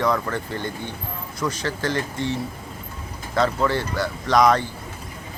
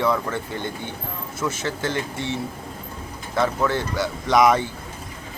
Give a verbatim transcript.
দেওয়ার পরে ফেলে দিই, সর্ষের তেলের টিন, তারপরে প্লাই,